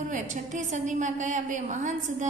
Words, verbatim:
પૂર્વે છઠ્ઠી સદીમાં કયા બે મહાન સુધાર